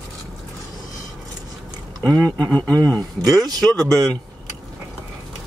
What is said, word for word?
Mm, mm, mm, mm. This should have been